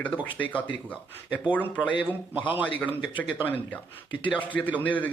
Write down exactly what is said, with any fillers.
ഇടതുപക്ഷത്തെ കാത്തിരിക്കുക. എപ്പോഴും പ്രളയവും മഹാമാരികളും രക്ഷയ്ക്കെത്തണമെന്നില്ല. കിറ്റ് രാഷ്ട്രീയത്തിൽ ഒന്നേ